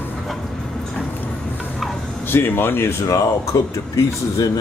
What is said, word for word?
See them onions and all cooked to pieces in there.